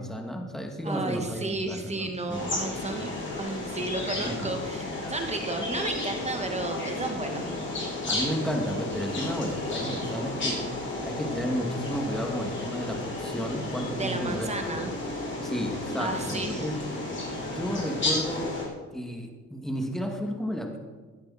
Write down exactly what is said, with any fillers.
Sana, ¿sabes? Sí conozco Ay, los sí, aguinaldos, sí, ¿no? no. Ay, son. Ay, sí, lo conozco. Son ricos. No me encantan, pero son buenos. A mí me encanta, pues, pero el tema, bueno, hay personas que hay que tener muchísimo cuidado con el tema de la cocción. ¿Cuánto De la tiempo dura? manzana. Sí, Ah, exacto. sí. Entonces, yo recuerdo que, y ni siquiera fue como la